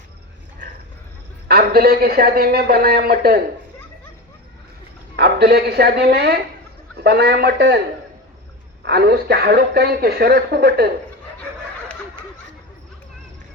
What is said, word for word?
अब्दुल्ला की शादी में बनाया मटन, अब्दुल्ला की शादी में बनाया मटन और उसके हाड़ू कहीं के शर्ट को बटन।